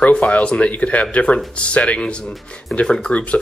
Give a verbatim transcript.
profiles, and that you could have different settings and, and different groups of